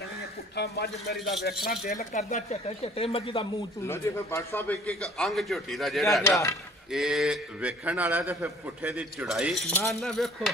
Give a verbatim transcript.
ਪੁੱਠਾ ਮੱਝ ਮੇਰੀ ਦਾ ਵੇਖਣਾ ਦਿਲ ਕਰਦਾ ਝਟੇ ਝਟੇ ਮੱਝ ਦਾ ਮੂੰਹ ਚੂ ਲੋ ਜੀ। ਫਿਰ ਬਾਟ ਸਾਹਿਬ ਇੱਕ ਇੱਕ ਅੰਗ ਝੋਟੀ ਦਾ ਜਿਹੜਾ ਇਹ ਵੇਖਣ ਵਾਲਾ ਤੇ ਫਿਰ ਪੁੱਠੇ ਦੀ ਚੜਾਈ ਨਾ ਨਾ ਵੇਖੋ